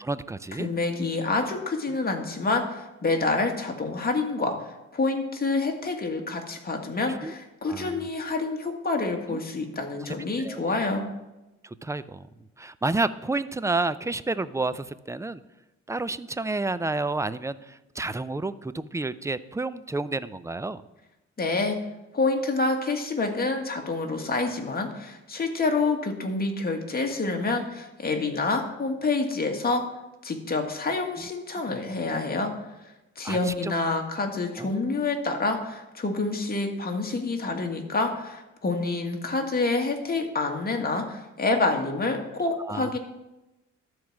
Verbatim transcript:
어디까지? 금액이 아주 크지는 않지만 매달 자동 할인과 포인트 혜택을 같이 받으면 조 아. 꾸준히 할인 효과를 볼 수 있다는 점이 재밌네. 좋아요. 좋다 이거. 만약 포인트나 캐시백을 모아서 쓸 때는 따로 신청해야 하나요? 아니면 자동으로 교통비 일지에 포용 적용되는 건가요? 네, 포인트나 캐시백은 자동으로 쌓이지만 실제로 교통비 결제에 쓰려면 앱이나 홈페이지에서 직접 사용 신청을 해야 해요. 아 직접 지역이나 카드 어. 종류에 따라 조금씩 방식이 다르니까 본인 카드의 혜택 안내나 앱 알림을 꼭 아. 확인